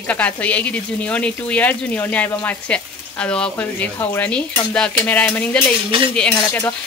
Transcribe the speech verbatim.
Kaka so I get junior ni two years junior ni I have a max. Ado ko hojik haurani from the camera maning the lady meaning the engala kedo